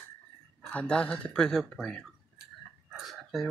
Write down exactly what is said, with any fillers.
A data depois eu ponho.